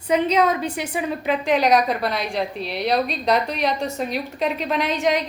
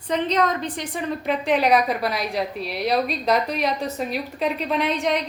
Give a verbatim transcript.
संज्ञा और विशेषण में प्रत्यय लगाकर बनाई जाती है। यौगिक धातु या तो संयुक्त करके बनाई जाएगी